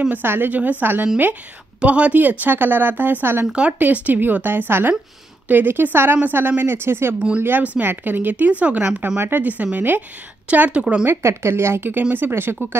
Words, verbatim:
मसाले जो है सालन में बहुत ही अच्छा कलर आता है सालन का और टेस्टी भी होता है सालन। तो ये देखिए सारा मसाला मैंने अच्छे से अब भून लिया। अब इसमें ऐड करेंगे तीन सौ ग्राम टमाटर, जिसे मैंने चार टुकड़ों में कट कर लिया है, क्योंकि हम इसे प्रेशर कुकर